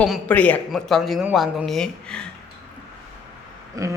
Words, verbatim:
ผมเปียกความจริงต้องวางตรงนี้